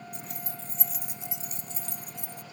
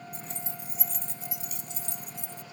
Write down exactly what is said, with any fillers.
(no speech)